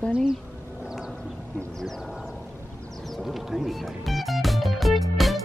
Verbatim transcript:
Bunny? Over here. Just a little tiny guy.